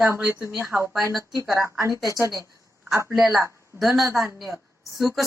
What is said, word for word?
त्यामुळे तुम्ही हा उपाय नक्की करा आणि त्याच्याने आपल्याला धनधान्य सुख